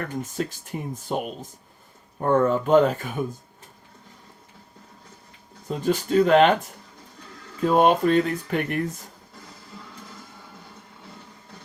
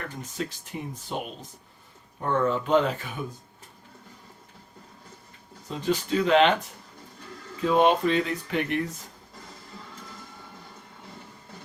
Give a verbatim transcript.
hundred sixteen souls, or uh, blood echoes. So just do that. Kill all three of these piggies.